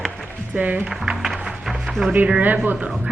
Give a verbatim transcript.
이제 요리를 해보도록 할게요.